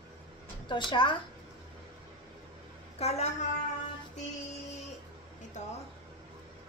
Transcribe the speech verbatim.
Ito siya. Kalahati ito.